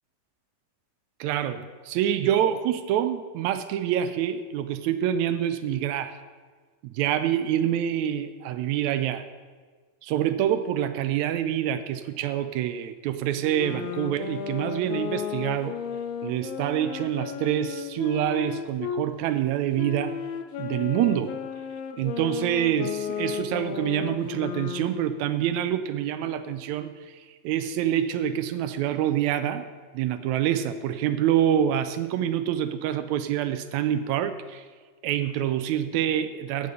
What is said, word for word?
Claro, sí, yo justo, más que viaje, lo que estoy planeando es migrar, ya vi irme a vivir allá, sobre todo por la calidad de vida que he escuchado que que ofrece Vancouver y que más bien he investigado. Está, de hecho, en las tres ciudades con mejor calidad de vida del mundo. Entonces, eso es algo que me llama mucho la atención, pero también algo que me llama la atención es el hecho de que es una ciudad rodeada de naturaleza. Por ejemplo, a cinco minutos de tu casa puedes ir al Stanley Park e introducirte, dar